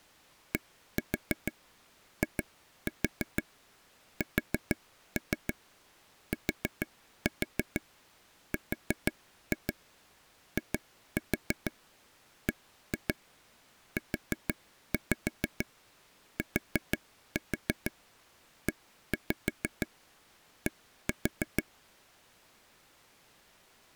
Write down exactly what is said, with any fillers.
(no speech)